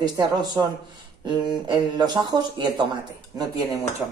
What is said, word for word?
de este arroz son los ajos y el tomate, no tiene mucho más.